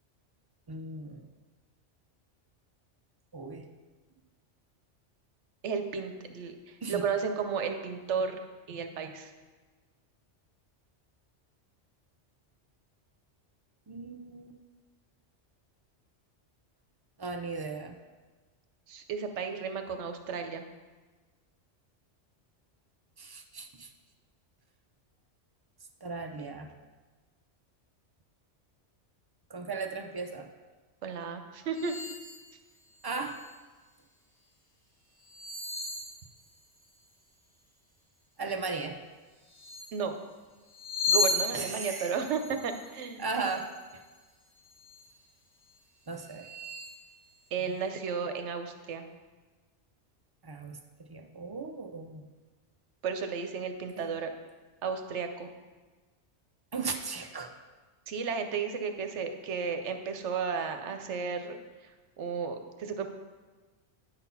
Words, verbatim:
Es el pint, el- lo conocen como el pintor y el país. Ah, ni idea. Ese país rima con Australia. Australia. ¿Con qué letra empieza? Con la A. Ah, Alemania. No, gobernó en Alemania, pero Ajá, no sé. él nació en Austria. Austria. Oh. Por eso le dicen el pintador austriaco. Austriaco. Sí, la gente dice que, que, se, que empezó a, a hacer, o que se, co-